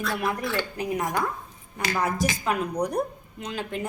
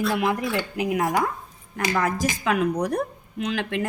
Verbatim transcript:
இந்த மாதிரி வெட்டினீங்கன்னா தான் நம்ம அட்ஜஸ்ட் பண்ணும்போது முன்ன பின்ன